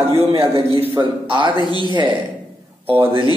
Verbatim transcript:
में अगर ये फिल्म आ रही है और